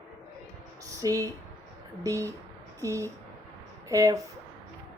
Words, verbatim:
C D E F